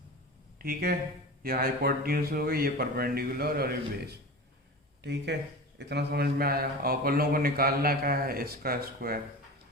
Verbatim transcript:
ठीक है। ये हाइपोटेन्यूज हो गई, ये परपेंडिकुलर और ये बेस। ठीक है, इतना समझ में आया। और अपन लोगों को निकालना क्या है, इसका स्क्वायर।